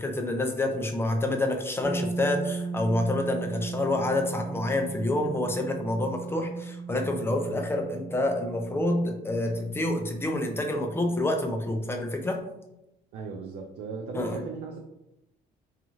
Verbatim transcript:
فكرة إن الناس ديّة مش معتمدة إنك تشتغل شيفتات أو معتمدة إنك هتشتغل و عدد ساعات معيّن في اليوم، هو سايب لك الموضوع مفتوح، ولكن في الأول وفي الآخر أنت المفروض آآ تدّيه تدّيهم الإنتاج المطلوب في الوقت المطلوب، فاهم الفكرة؟ أيوه بالضبط. طب أنت شايف آه. إن إحنا مثلًا